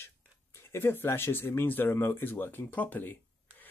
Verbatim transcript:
If it flashes, it means the remote is working properly.